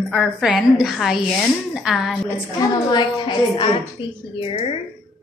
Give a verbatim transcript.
our friend Hyen, and it's kind of like it's actually here.